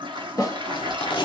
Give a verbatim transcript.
(no speech)